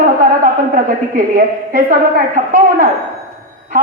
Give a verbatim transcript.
सहकारात आपण प्रगती केली आहे. हे सगळं काय ठप्प होणार?